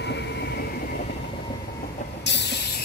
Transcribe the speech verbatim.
(no speech)